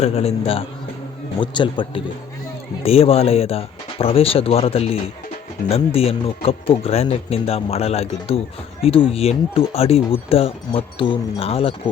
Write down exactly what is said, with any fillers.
ಗಳಿಂದ ಮುಚ್ಚಲ್ಪಟ್ಟಿವೆ. ದೇವಾಲಯದ ಪ್ರವೇಶ ದ್ವಾರದಲ್ಲಿ ನಂದಿಯನ್ನು ಕಪ್ಪು ಗ್ರಾನೈಟ್ನಿಂದ ಮಾಡಲಾಗಿದ್ದು ಇದು ಎಂಟು ಅಡಿ ಉದ್ದ ಮತ್ತು ನಾಲ್ಕು